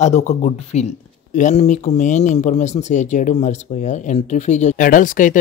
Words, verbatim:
అదొక good feel. ఇవన్నీ మీకు మెయిన్ ఇన్ఫర్మేషన్ షేర్ చేయడం మర్చిపోయా. ఎంట్రీ ఫీజు అడల్ట్స్కి అయితే